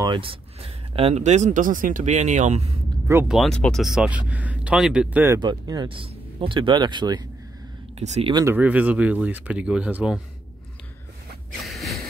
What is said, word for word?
sides. And there isn't, doesn't seem to be any um real blind spots as such. Tiny bit there, but you know, it's not too bad actually. You can see even the rear visibility is pretty good as well.